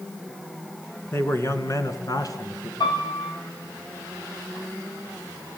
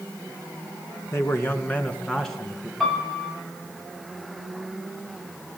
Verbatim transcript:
They were young men of fashion.